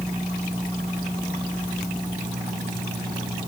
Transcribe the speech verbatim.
(no speech)